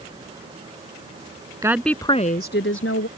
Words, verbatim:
God be praised, it is no